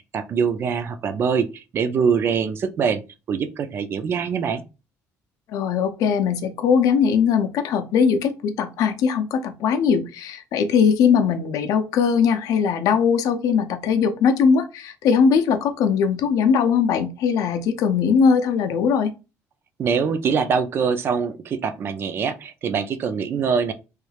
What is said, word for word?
tập yoga hoặc là bơi để vừa rèn sức bền, vừa giúp cơ thể dẻo dai nha bạn. Rồi, ok, mình sẽ cố gắng nghỉ ngơi một cách hợp lý giữa các buổi tập ha, chứ không có tập quá nhiều. Vậy thì khi mà mình bị đau cơ nha, hay là đau sau khi mà tập thể dục nói chung á, thì không biết là có cần dùng thuốc giảm đau không bạn? Hay là chỉ cần nghỉ ngơi thôi là đủ rồi? Nếu chỉ là đau cơ sau khi tập mà nhẹ á, thì bạn chỉ cần nghỉ ngơi nè,